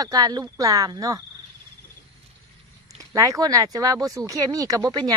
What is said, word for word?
การลุกลามเนาะหลายคนอาจจะว่าบ่สู่เคมีกับบ่เป็น